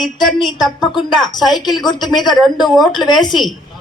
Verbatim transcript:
ఇద్దరిని తప్పకుండా సైకిల్ గుర్తు మీద రెండు ఓట్లు వేసి